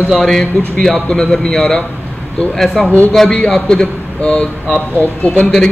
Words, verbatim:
आ रहे हैं, कुछ भी आपको नज़र नहीं आ रहा। तो ऐसा होगा भी आपको जब आप ओपन करेंगे